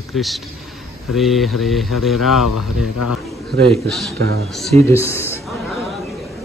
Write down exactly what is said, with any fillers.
Krishna Hare Hare Hare Ram Hare Ram Hare Krishna. See this